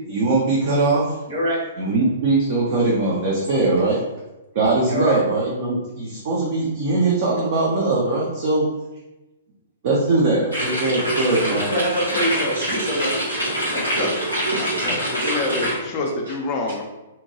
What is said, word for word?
You won't be cut off. You're right. And when he speaks, don't cut him off. That's fair, right? God is You're love, right? right? You're supposed to be, you're in here talking about love, right? So let's do that. Trust that you're wrong.